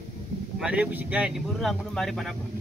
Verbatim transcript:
Mari kushigani, mbona langu no mari panapa.